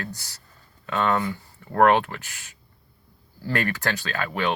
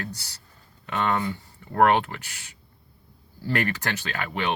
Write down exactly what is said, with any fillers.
um, world, which maybe potentially I will